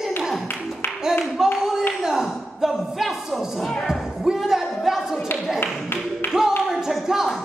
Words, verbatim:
and molding the vessels. We're that vessel today. Glory to God.